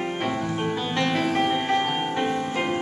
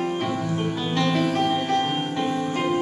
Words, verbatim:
(no speech)